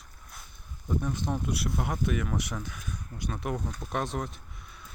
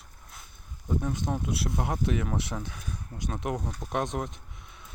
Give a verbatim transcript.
Одним словом, тут ще багато є машин, можна довго показувати.